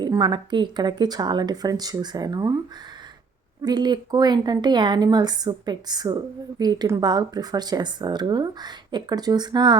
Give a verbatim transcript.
మనకి ఇక్కడికి చాలా డిఫరెన్స్ చూశాను. వీళ్ళు ఎక్కువ ఏంటంటే యానిమల్స్, పెట్స్ వీటిని బాగా ప్రిఫర్ చేస్తారు. ఎక్కడ చూసినా